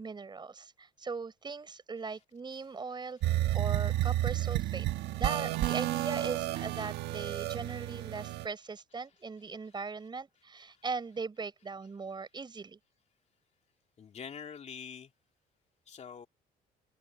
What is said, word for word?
minerals. So things like neem oil or copper sulfate. That the idea is that they generally less persistent in the environment and they break down more easily. Generally, so